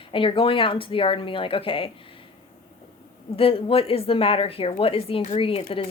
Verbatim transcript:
and you're going out into the yard and being like, okay, the what is the matter here? What is the ingredient that is